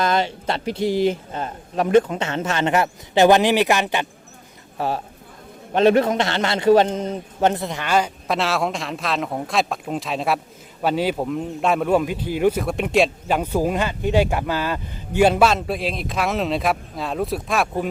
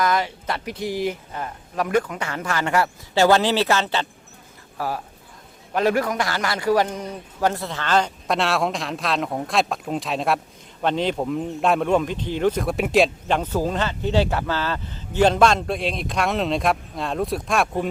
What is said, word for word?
จัดพิธีรำลึกของทหารพรานนะครับแต่วันนี้มีการจัดวันรำลึกของทหารพรานคือวันวันสถาปนาของทหารพรานของค่ายปักธงชัยนะครับวันนี้ผมได้มาร่วมพิธีรู้สึกว่าเป็นเกียรติอย่างสูงนะฮะที่ได้กลับมาเยือนบ้านตัวเองอีกครั้งหนึ่งนะครับรู้สึกภาคภูมิ